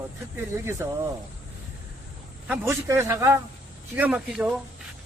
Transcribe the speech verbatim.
특별히 여기서 한번 보실까요? 사과? 기가 막히죠?